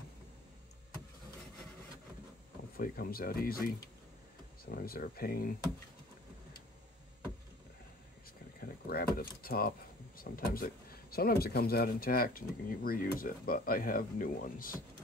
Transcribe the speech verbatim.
Hopefully it comes out easy. Sometimes they're a pain. Just gotta kind of grab it at the top. Sometimes it sometimes it comes out intact and you can reuse it, but I have new ones.